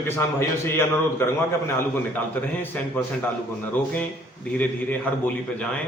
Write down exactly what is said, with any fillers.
किसान भाइयों से ये अनुरोध करूंगा कि अपने आलू को निकालते रहें, सेवन परसेंट आलू को न रोकें, धीरे धीरे हर बोली पे जाएं।